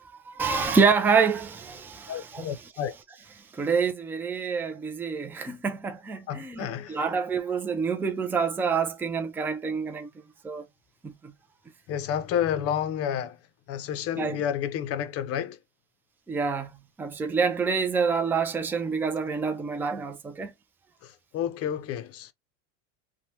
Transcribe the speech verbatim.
Yeah, hi. Hello. Hi. Today is very uh, busy. Lot of people, new people also asking and connecting, connecting. So, Yes, after a long uh, uh, session, we like, are getting connected, right? yeah, absolutely. And today is our last session because of end of my line also. Okay. Okay, okay.